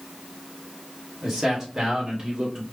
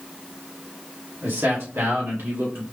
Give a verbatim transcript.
I sat down and he looked